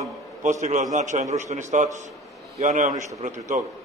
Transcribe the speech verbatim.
postigla značajan društveni status. Ja nemam ništa protiv toga.